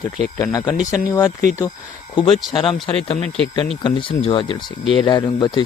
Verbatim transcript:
તો ટ્રેક્ટરના કન્ડિશનની વાત કરીએ તો ખૂબ જ સારામાં સારી તમને ટ્રેક્ટરની કન્ડિશન જોવા જશે. ગેર આયરન બધું